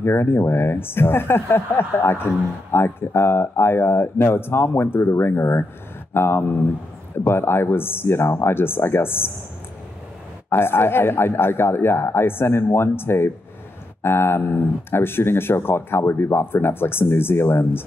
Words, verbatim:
here anyway, so I can, I, uh, I, uh, no, Tom went through the ringer, um, but I was, you know, I just, I guess, I, I, I, I, I got it, yeah, I sent in one tape, um, I was shooting a show called Cowboy Bebop for Netflix in New Zealand,